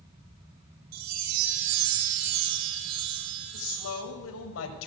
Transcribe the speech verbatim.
The slow little mud